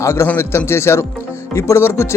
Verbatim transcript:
ఆగ్రహం వ్యక్తం చేశారు. ఇప్పటి వరకు